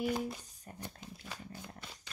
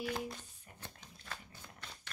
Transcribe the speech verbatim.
seven of Pentacles in reverse.